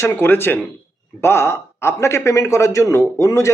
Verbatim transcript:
করেছেন বা আপনাকে পেমেন্ট করার জন্য অন্য